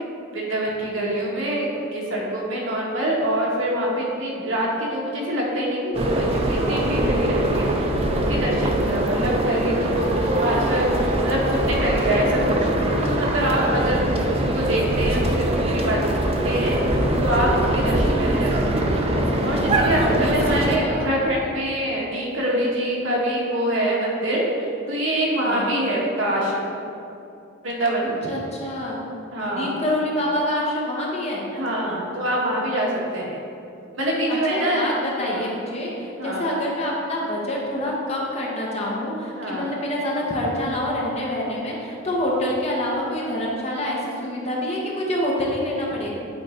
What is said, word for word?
वृंदावन की गलियों में, की सड़कों में नॉर्मल, और फिर वहाँ पे इतनी रात के दो बजे से लगता ही नहीं कि दो बजे होंगे, इतनी भीड़ लगी रहती है कि दर्शन मतलब करके तो आजकल मतलब घूमने लग गया है सब कुछ। तो मतलब आप अगर उसको देखते हैं, उसकी दूसरी बात सुनते हैं तो आप उसकी दर्शन करने लगते। और जैसे कि आपको पता है हमारे उत्तराखंड में नीम करोली जी का भी वो है मंदिर, तो ये एक वहाँ भी है उनका आश्रम वृंदावन। अच्छा अच्छा, हाँ नीम करोली बाबा का आश्रम वहाँ भी है। हाँ, तो आप वहाँ भी जा सकते हैं। मतलब बीच अच्छा में एक ना, बात बताइए मुझे, जैसे हाँ अगर मैं अपना बजट थोड़ा कम करना चाहूँ कि हाँ मतलब मेरा ज़्यादा खर्चा ना हो रहने वहने में, तो होटल के अलावा कोई धर्मशाला ऐसी सुविधा भी है कि मुझे होटल ही लेना पड़ेगा?